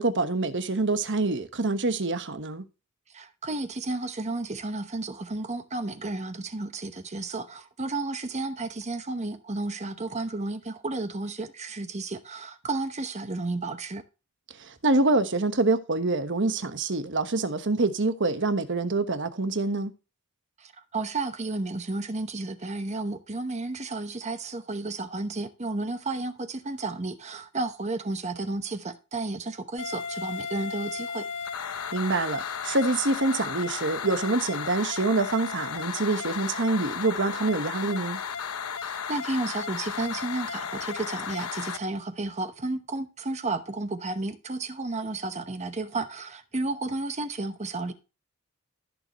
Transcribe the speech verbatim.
够保证每个学生都参与，课堂秩序也好呢？可以提前和学生一起商量分组和分工，让每个人啊都清楚自己的角色，流程和时间安排提前说明。活动时啊多关注容易被忽略的同学，适时提醒，课堂秩序啊就容易保持。那如果有学生特别活跃，容易抢戏，老师怎么分配机会，让每个人都有表达空间呢？老师啊可以为每个学生设定具体的表演任务，比如每人至少一句台词或一个小环节，用轮流发言或积分奖励，让活跃同学啊带动气氛，但也遵守规则，确保每个人都有机会。明白了，设计积分奖励时，有什么简单实用的方法能激励学生参与，又不让他们有压力呢？那可以用小组积分、轻松卡或贴纸奖励啊，积极参与和配合。分公分数啊不公布排名，周期后呢用小奖励来兑换，比如活动优先权或小礼。